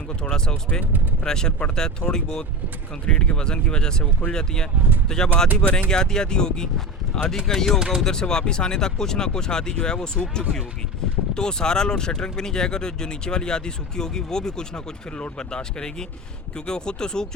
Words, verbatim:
उनको थोड़ा सा उस पर प्रेशर पड़ता है, थोड़ी बहुत कंक्रीट के वज़न की वजह से वो खुल जाती है। तो जब आधी भरेंगे, आधी आधी होगी, आधी का ये होगा उधर से वापस आने तक कुछ ना कुछ आधी जो है वो सूख चुकी होगी, तो सारा लोड शटरिंग पे नहीं जाएगा, तो जो नीचे वाली आधी सूखी होगी वो भी कुछ ना कुछ फिर लोड बर्दाश्त करेगी, क्योंकि वो ख़ुद तो सूख